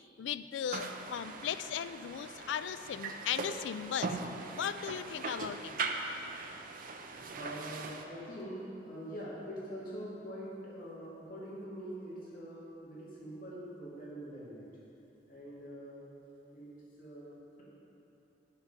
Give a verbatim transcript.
with the complex and rules are a sim- and a symbols. What do you think about it? Uh, I think, uh, yeah, it's also quite, uh, according to me, it's a very simple programming language, and uh, it's uh,